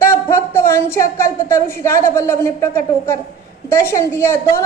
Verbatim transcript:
तब भक्त वांछा कल्पतरु श्री राधा वल्लभ ने प्रकट होकर दर्शन दिया। दोनों